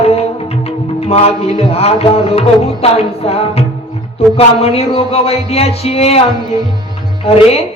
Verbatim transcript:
मागील आजार बहुतांचा तुका म्हणी रोग वैद्याची अंगी. अरे